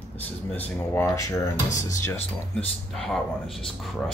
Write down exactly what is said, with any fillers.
This is missing a washer, and this is just one, this hot one is just crusty.